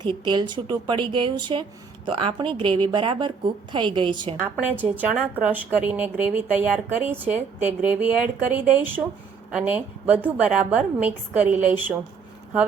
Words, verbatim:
થી તેલ છૂટું પડી ગયું છે તો આપણી ગ્રેવી બરાબર કૂક થઈ ગઈ છે। આપણે જે ચણા ક્રશ કરીને ગ્રેવી તૈયાર કરી છે તે ગ્રેવી એડ કરી દઈશું અને બધું બરાબર મિક્સ કરી લઈશું।